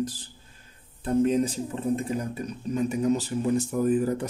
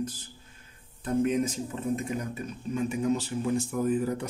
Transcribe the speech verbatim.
También es importante que la mantengamos en buen estado de hidratación.